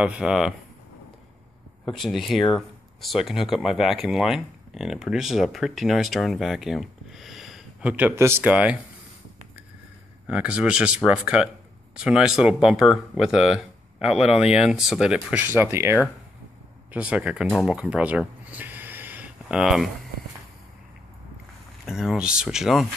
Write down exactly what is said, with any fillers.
I've uh, hooked into here so I can hook up my vacuum line, and it produces a pretty nice darn vacuum. Hooked up this guy because uh, it was just rough cut. It's a nice little bumper with a outlet on the end so that it pushes out the air, just like a normal compressor. Um, and then we'll just switch it on.